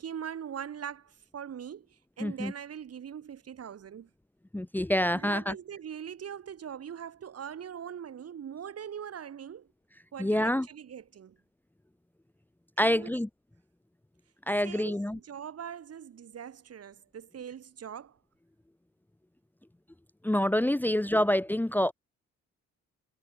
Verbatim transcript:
him earn one lakh for me and then I will give him fifty thousand. What Yeah. is the reality of the job? You have to earn your own money more than you are earning what you're Yeah, actually getting. I So agree. I agree, you sales know. job are just disastrous. The sales job. Not only sales job, I think uh,